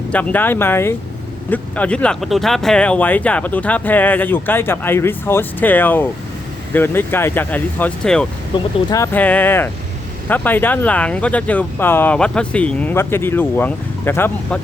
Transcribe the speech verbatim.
จำได้ไหมนึกเอายึดหลักประตูท่าแพเอาไว้จ้ะประตูท่าแพจะอยู่ใกล้กับ Iris Hostel เดินไม่ไกลจาก Iris Hostel ตรงประตูท่าแพถ้าไปด้านหลังก็จะเจอวัดพระสิงห์วัดเจดีย์หลวงแต่ถ้า